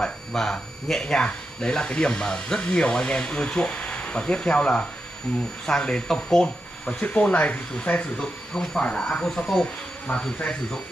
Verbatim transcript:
và nhẹ nhàng. Đấy là cái điểm mà rất nhiều anh em ưa chuộng. Và tiếp theo là um, sang đến tổng côn. Và chiếc côn này thì chủ xe sử dụng không phải là Akosato mà chủ xe sử dụng